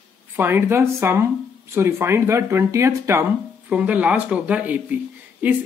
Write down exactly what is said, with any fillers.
Find the some sorry find the twentieth term from the last of the AP. इस